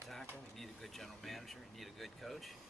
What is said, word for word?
tackle, you need a good general manager, you need a good coach.